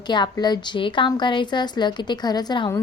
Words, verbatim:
की आपलं जे काम करायचं असलं की ते खरंच राहून